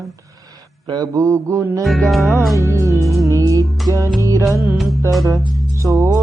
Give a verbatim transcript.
प्रभु गुण गाई नित्य निरंतर सो